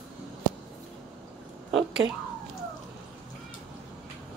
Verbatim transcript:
Okay.